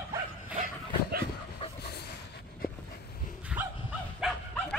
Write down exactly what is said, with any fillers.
(no speech)